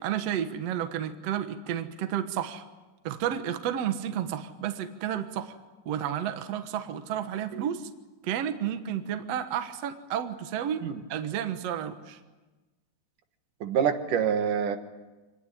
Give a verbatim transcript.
انا شايف انها لو كانت كتبت كانت كتبت صح، اختار اختار الممثلين كان صح، بس كتبت صح واتعمل لها اخراج صح واتصرف عليها فلوس، كانت ممكن تبقى احسن او تساوي اجزاء من صراع العروش. خد بالك آه،